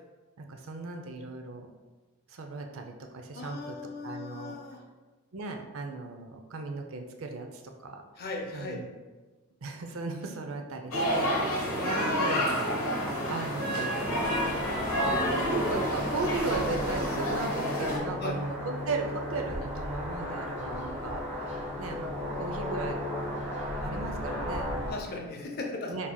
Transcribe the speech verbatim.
なんかそんなんで色々揃えたりとかして、シャンプーとかあの、ああ。ね、あの、髪の毛つけるやつとか、はいうん。はい。そういうの揃えたりして、やると、あの、なんかコーヒーは絶対作らないけど、なんかあの、ホテルホテルに泊まるんであれば、なんか、ね、コーヒーぐらいありますからね。確かに。たね。